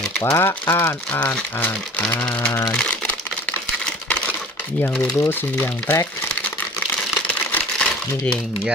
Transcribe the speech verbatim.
Apaan, an, an, an. Ini yang lurus, ini yang trek miring ya.